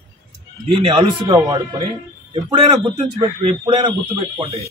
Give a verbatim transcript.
దీన్ని అలుసుగా వాడుకొని ఎప్పుడైనా గుర్తించి పెట్టు ఎప్పుడైనా గుర్తుపెట్టుకోండి,